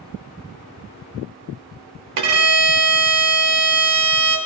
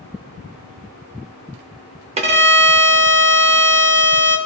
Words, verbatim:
(no speech)